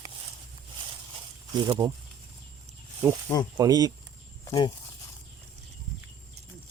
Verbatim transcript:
นี่ครับผมดูฝั่งนี้อีกนี่